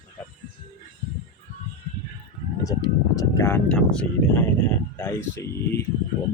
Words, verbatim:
นะครับจะจัดการทำสีไปให้นะฮะได้สีหัว